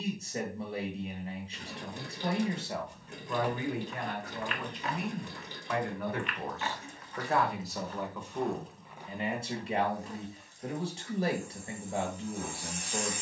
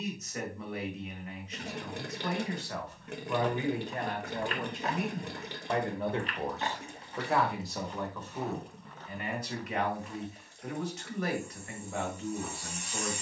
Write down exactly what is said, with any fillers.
"Indeed," said Milady in an anxious tone. "Explain yourself, for I really cannot tell what you mean." He tried another course, forgot himself like a fool, and answered gallantly that it was too late to think about duels and sword fights.